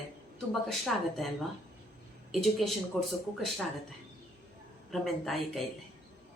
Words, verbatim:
ತುಂಬ ಕಷ್ಟ ಆಗುತ್ತೆ ಅಲ್ವಾ? ಎಜುಕೇಷನ್ ಕೊಡ್ಸೋಕ್ಕೂ ಕಷ್ಟ ಆಗುತ್ತೆ ರಮ್ಯನ್ ತಾಯಿ ಕೈಯಲ್ಲಿ.